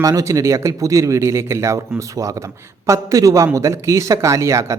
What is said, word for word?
മനോജ് നെടിയാക്കൽ പുതിയൊരു വീഡിയോയിലേക്ക് എല്ലാവർക്കും സ്വാഗതം. പത്ത് രൂപ മുതൽ കീശ കാലിയാകാത്ത